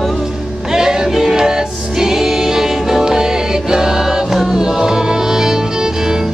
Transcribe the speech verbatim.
Let me rest in the wake of the Lord.